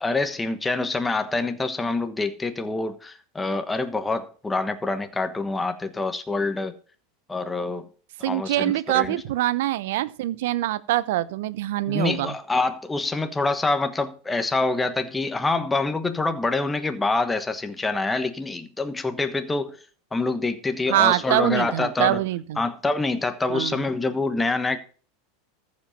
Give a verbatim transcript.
अरे सिमचैन उस समय आता ही नहीं था, उस समय हम लोग देखते थे वो। अ, अरे बहुत पुराने पुराने कार्टून वो आते थे, ऑसवर्ल्ड और थॉमस सिमचैन एंड भी काफी फ्रेंड्स। पुराना है यार, सिमचैन आता था, तुम्हें ध्यान नहीं नहीं, होगा। आ, उस समय थोड़ा सा मतलब ऐसा हो गया था कि हाँ, हम लोग के थोड़ा बड़े होने के बाद ऐसा सिमचान आया, लेकिन एकदम छोटे पे तो हम लोग देखते थे, हाँ ऑसवर्ल्ड तब वगैरह नहीं था, आता था। और तब नहीं था। हाँ तब नहीं था, तब उस हाँ समय जब वो नया नया